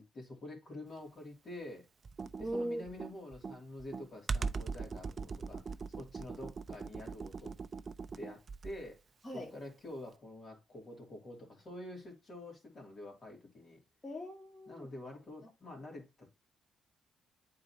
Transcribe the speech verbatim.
でそこで車を借りて、でその南の方のサンノゼとかスタンフォード大学とかそっちのどっかに宿を取ってやって、はい、そこから今日はこの学校こことこことかそういう出張をしてたので若い時に、えー、なので割とまあ慣れた